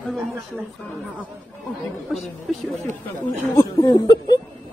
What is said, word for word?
Oh,